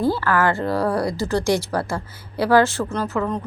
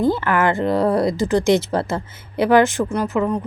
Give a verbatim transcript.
আর দুটো তেজপাতা। এবার শুকনো ফোড়ন